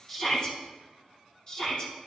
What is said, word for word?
Shit! Shit!